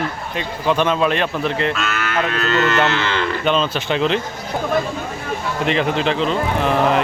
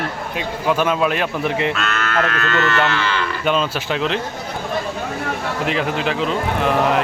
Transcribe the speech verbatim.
কথা না বাড়িয়ে আপনাদেরকে আরও কিছু গরুর দাম জানানোর চেষ্টা করি। এদিকে আছে দুইটা গরু।